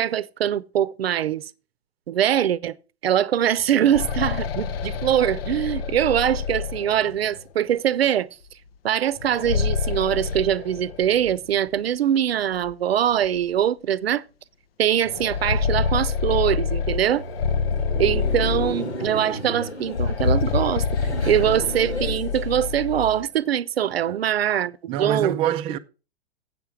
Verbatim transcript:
vai ficando um pouco mais velha, ela começa a gostar de flor. Eu acho que as senhoras mesmo, porque você vê várias casas de senhoras que eu já visitei, assim, até mesmo minha avó e outras, né? Tem assim a parte lá com as flores, entendeu? Então, eu acho que elas pintam o que elas gostam. E você pinta o que você gosta também, que são, é o mar, os Não, mas eu ombros. gosto de,